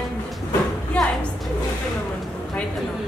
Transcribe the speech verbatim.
Yeah, I'm still open, right?